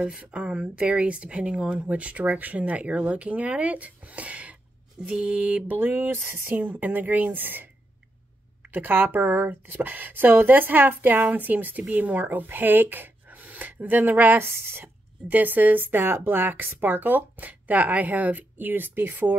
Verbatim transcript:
um, varies depending on which direction that you're looking at it. The blues seem, and the greens, the copper. So this half down seems to be more opaque than the rest. This is that black sparkle that I have used before.